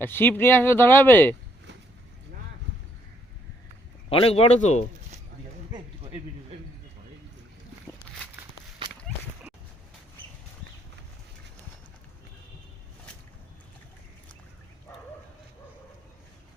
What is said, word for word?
Sheep নিয়ে আসলে ধরাবে অনেক বড় তো।